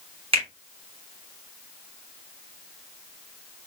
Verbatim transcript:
(no speech)